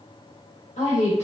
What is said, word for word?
I hate